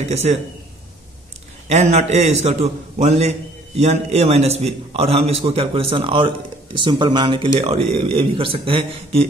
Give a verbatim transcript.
कैसे N not a equal to only N A minus B, और हम इसको कैलकुलेशन और सिंपल बनाने के लिए और ये भी कर सकते हैं कि